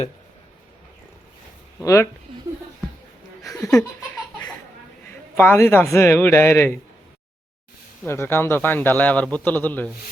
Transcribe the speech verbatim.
পা দিতে আছে উড়াই রে এটার কাম তো পানি ঢালাই আবার বোতলে তুললে